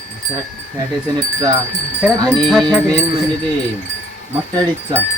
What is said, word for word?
fat S N एफचा आणि main म्हणजे ते मस्टर्डिकचा